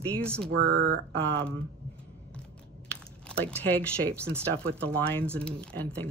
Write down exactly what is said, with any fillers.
These were um, like tag shapes and stuff with the lines and, and things